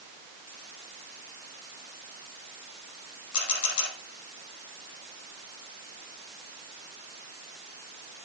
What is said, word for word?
(no speech)